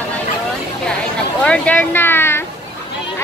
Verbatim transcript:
Ngayon, siya ay nag-order na.